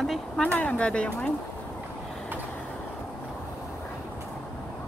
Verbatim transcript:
Nanti mana yang nggak ada yang main?